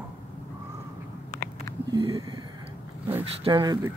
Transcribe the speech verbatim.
Yeah, I extended the